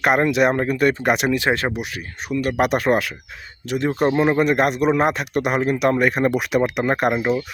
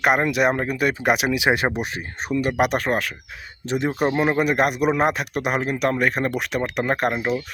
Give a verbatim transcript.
Current যায় আমরা কিন্তু এই গাছের নিচে এসে বসি, সুন্দর বাতাসও আসে। যদি মনে করেন যে গাছগুলো না থাকতো তাহলে কিন্তু আমরা এখানে বসতে পারতাম না, কারেন্টও